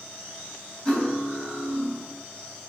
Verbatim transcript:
(no speech)